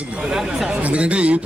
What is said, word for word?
ఎందుకంటే